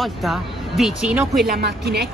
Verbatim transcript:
Vicino quella macchinetta